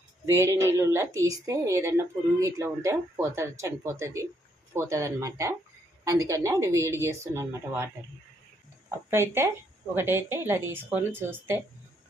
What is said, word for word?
వేడి నీళ్ళల్లో తీస్తే ఏదన్నా పురుగు ఇట్లా ఉంటే పోతుంది, చనిపోతుంది పోతుంది అనమాట. అందుకని అది వేడి చేస్తున్నాను అనమాట వాటర్. పప్పు అయితే ఒకటైతే ఇలా తీసుకొని చూస్తే